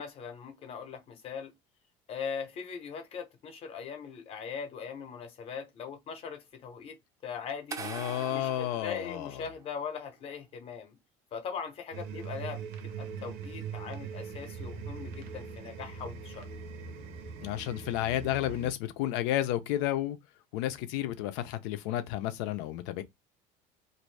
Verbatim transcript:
مثلًا ممكن أقول لك مثال، آآ في فيديوهات كده بتتنشر أيام الأعياد وأيام المناسبات، لو اتنشرت في توقيت عادي مش هتلاقي آه. مشاهدة ولا هتلاقي اهتمام، فطبعًا في حاجات بيبقى ليها بتبقى التوقيت عامل أساسي ومهم جدًا في نجاحها وانتشارها. عشان في الأعياد أغلب الناس بتكون أجازة وكده و وناس كتير بتبقى فاتحة تليفوناتها مثلًا أو متابعين